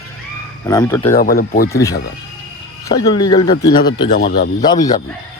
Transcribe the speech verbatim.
মানে আমি তো টাকা পাইলাম পঁয়ত্রিশ হাজার, সাইকেল নিয়ে গেলে না তিন হাজার টাকা আমার যাবি যাবি যাবি